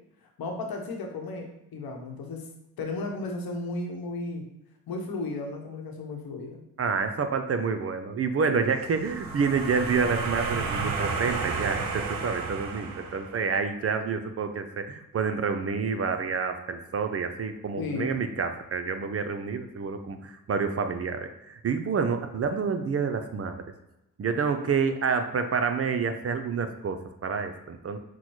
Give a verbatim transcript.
Vamos para tal sitio a comer y vamos. Entonces, tenemos una conversación muy, muy, muy fluida, una comunicación muy fluida. Ah, esa parte es muy bueno. Y bueno, ya que viene ya el día de las madres potente, ya, ya tú sabes, todo el mundo. Entonces ahí ya yo supongo que se pueden reunir varias personas y así, como ven en Sí, mi casa, que yo me voy a reunir seguro con varios familiares. Y bueno, hablando del Día de las Madres, yo tengo que ah, prepararme y hacer algunas cosas para esto. Entonces,